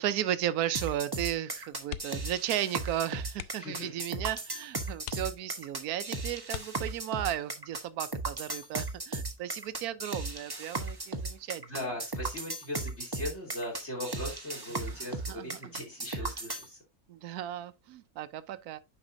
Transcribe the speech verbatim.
Спасибо тебе большое. Ты как бы это, для чайника в виде меня все объяснил. Я теперь как бы понимаю, где собака-то зарыта. Спасибо тебе огромное. Прямо такие замечательные. Да, спасибо тебе за беседу, за все вопросы. Было интересно говорить. Надеюсь, еще услышимся. Да, пока-пока.